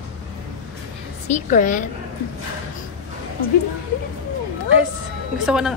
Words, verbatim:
Secret. Guys, gusto ko ng